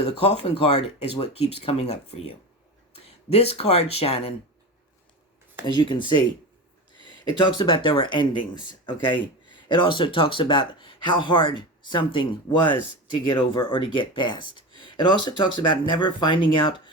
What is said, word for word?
The Coffin card is what keeps coming up for you. This card, Shannon, as you can see, it talks about there were endings, okay? It also talks about how hard something was to get over or to get past. It also talks about never finding out